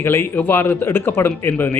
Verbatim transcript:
எவ்வாறு எடுக்கப்படும் என்பதனை